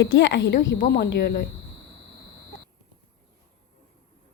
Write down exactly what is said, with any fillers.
এতিয়া আহিলোঁ শিৱ মন্দিৰলৈ।